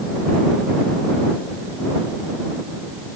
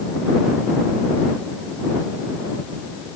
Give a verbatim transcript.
(no speech)